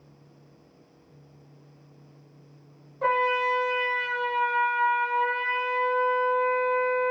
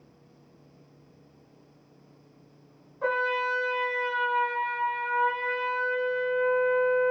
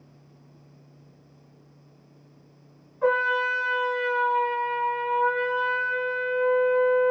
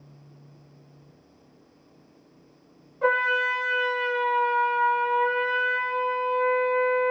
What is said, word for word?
(no speech)